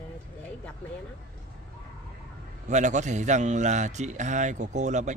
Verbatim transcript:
để gặp mẹ nó. Vậy là có thể rằng là chị hai của cô là bệnh